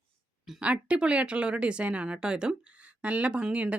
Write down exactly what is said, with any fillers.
അടിപൊളിയായിട്ടുള്ള ഒരു ഡിസൈനാണ് കേട്ടോ ഇതും. നല്ല ഭംഗിയുണ്ട്